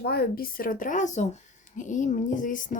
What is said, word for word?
Вживаю бісер одразу, і мені, звісно,